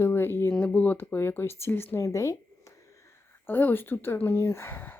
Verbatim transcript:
і не було такої якоїсь цілісної ідеї. Але ось тут мені